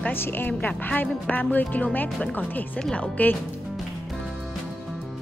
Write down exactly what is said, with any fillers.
các chị em đạp hai mươi ba mươi ki lô mét vẫn có thể rất là ok.